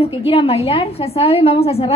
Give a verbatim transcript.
Los que quieran bailar, ya saben, vamos a cerrar.